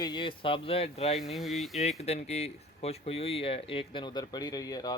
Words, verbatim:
ये सब्ज़ है, ड्राई नहीं हुई, एक दिन की खुश्क हुई हुई है, एक दिन उधर पड़ी रही है, रात